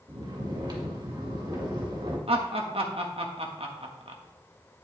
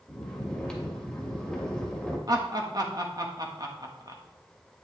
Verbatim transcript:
(no speech)